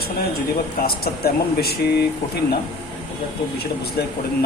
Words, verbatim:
আসলে যদিও বা কাজটা তেমন বেশি কঠিন না, তো বিষয়টা বুঝলে করেন না।